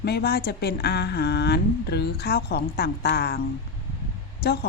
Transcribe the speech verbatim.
ไม่ว่าจะเป็นอาหารหรือข้าวของต่างๆเจ้าของ